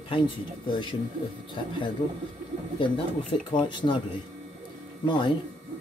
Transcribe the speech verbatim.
painted version of the tap handle, then that will fit quite snugly. Mine